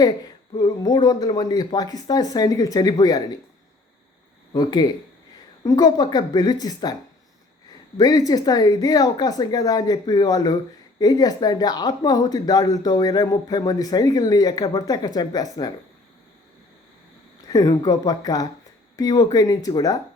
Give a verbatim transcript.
మూడు వందల మంది పాకిస్తాన్ సైనికులు చనిపోయారని. ఓకే, ఇంకో పక్క బెలూచిస్తాన్ బెలూచిస్తాన్ ఇదే అవకాశం కదా అని చెప్పి వాళ్ళు ఏం చేస్తారంటే ఆత్మాహుతి దాడులతో ఇరవై ముప్పై మంది సైనికుల్ని ఎక్కడ పడితే అక్కడ చంపేస్తున్నారు. ఇంకో పక్క పీఓకే నుంచి కూడా